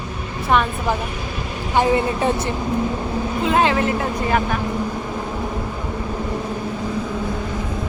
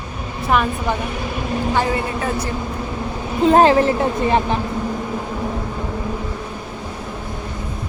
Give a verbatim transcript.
छानसं बघा हायवेला टच आहे, फुल हायवेला टच आहे आता.